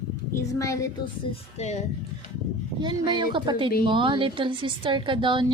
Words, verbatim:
is my little sister. Yan ba my yung kapatid mo? Baby. Little sister ka daw niya.